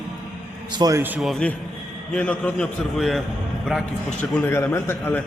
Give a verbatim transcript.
swojej siłowni. Niejednokrotnie obserwuję braki w poszczególnych elementach, ale